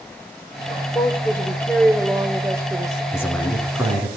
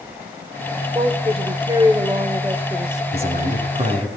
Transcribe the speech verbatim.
Both were to be carried along with us to the